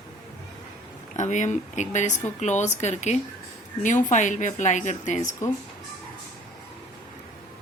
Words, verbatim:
अभी हम एक बार इसको क्लोज करके न्यू फाइल पे अप्लाई करते हैं इसको।